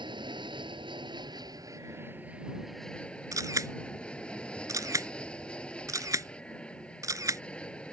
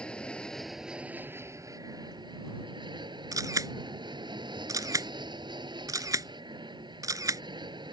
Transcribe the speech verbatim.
(no speech)